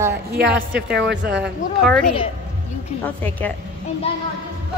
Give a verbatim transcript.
Uh, he asked if there was a what do party. I put it? You can. I'll take it. And then I'll just